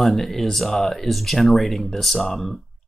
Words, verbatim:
is uh, is generating this um,